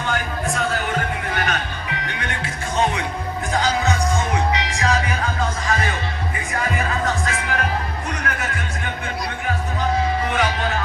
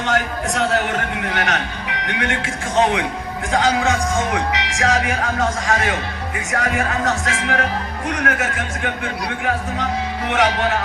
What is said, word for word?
ማይ እሳት አይወርድ ምእመናን ንምልክት ክኸውን ንተአምራት ክኸውን እግዚአብሔር አምላክ ዝሓረዮ እግዚአብሔር አምላክ ዘስመረ ሁሉ ነገር ከም ዝገብር ብምግላጽ ድማ ክቡር አቦና